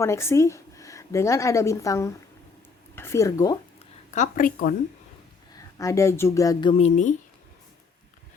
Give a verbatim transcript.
koneksi dengan ada bintang Virgo, Capricorn, ada juga Gemini,